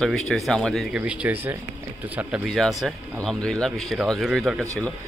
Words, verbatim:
বৃষ্টি হয়েছে, আমাদের এদিকে বৃষ্টি হয়েছে, একটু ছাদটা ভিজা আছে। আলহামদুলিল্লাহ, বৃষ্টিটা জরুরি দরকার ছিল।